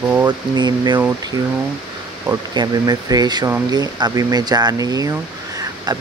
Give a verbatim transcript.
बहुत नींद में उठी हूँ। उठ के अभी मैं फ्रेश होंगी। अभी मैं जा रही हूँ।